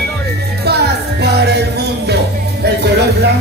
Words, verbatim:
Paz para el mundo. El color blanco.